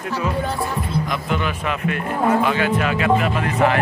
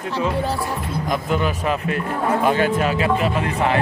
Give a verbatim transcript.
Abdullah Syafi'i. Abdullah Syafi'i. Oke, jagat apa di saya?